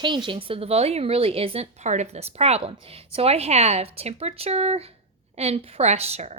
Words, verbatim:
changing. So the volume really isn't part of this problem. So I have temperature and pressure.